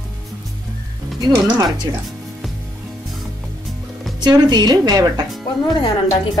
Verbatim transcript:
ഇതൊന്ന് മറിച്ചിടാം. ചെറുതീയിൽ വേവട്ടെ. ഒന്നുകൂടെ ഞാൻ ഉണ്ടാക്കി